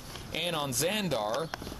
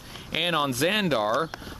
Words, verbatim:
And on Xandar,